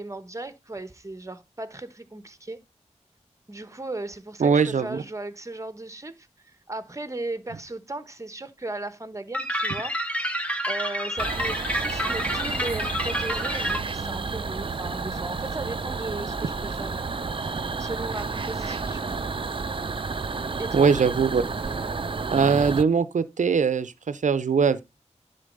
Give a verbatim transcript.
mort direct, quoi, et c'est genre pas très très compliqué. Du coup, euh, c'est pour ça que Ouais, je préfère j'avoue. jouer avec ce genre de sup. Après, les persos tanks, c'est sûr qu'à la fin de la game, tu vois, euh, ça peut plus me kill et me protéger, et du coup, c'est un peu mieux. Enfin, des fois. En fait, ça dépend de ce que je préfère, selon ma composition. Et Ouais, toi? j'avoue. Ouais. Euh, de mon côté, euh, je préfère jouer avec